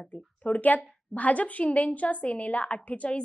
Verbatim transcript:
थोडक्यात भाजप शिंदेंच्या सेनेला अठ्ठेचाळीस